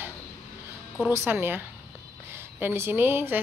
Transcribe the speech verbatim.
kurusan ya. Dan di sini saya